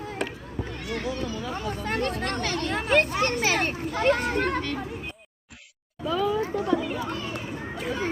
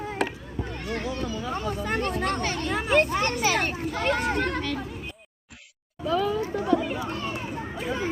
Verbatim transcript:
Vamos a una mañana.